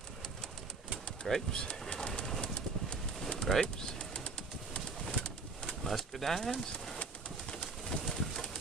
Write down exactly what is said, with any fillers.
Grapes. Grapes. Muscadines.